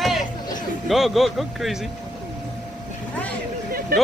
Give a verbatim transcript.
Go, go, go crazy.